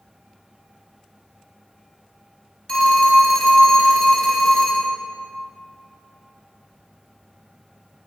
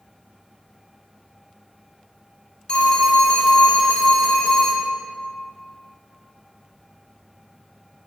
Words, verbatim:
(no speech)